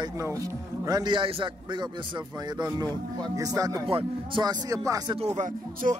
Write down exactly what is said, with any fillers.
Right now, Randy Isaac, big up yourself, man. You don't know. You start the pot. So I see you pass it over. So